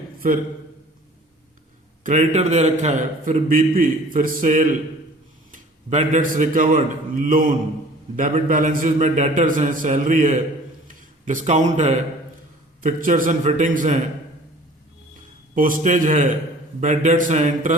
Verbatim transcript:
फिर क्रेडिटर दे रखा है, फिर बीपी, फिर cell, bad debts recovered, loan, debit balances में डेटर्स हैं, सैलरी है, डिस्काउंट है, फिक्चर्स एंड फिटिंग्स हैं, पोस्टेज है, बैड डेट्स हैं, इंटरेस्ट